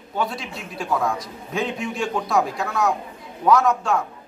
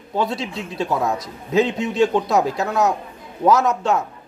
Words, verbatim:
positive ডিগ্রিতে করা আছে, ভেরি ফিউ দিয়ে করতে হবে, কেননা ওয়ান অফ দ্য